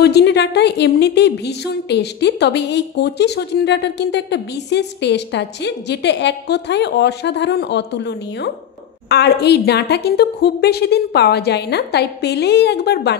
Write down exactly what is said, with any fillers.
সজনে ডাঁটা এমনিতেই ভীষণ টেস্টি, তবে এই কচি সজনে ডাঁটার কিন্তু একটা বিশেষ টেস্ট আছে যেটা এক কথায় অসাধারণ, অতুলনীয়। আর এই ডাঁটা কিন্তু খুব বেশি দিন পাওয়া যায় না, তাই পেলেই একবার বানিয়ে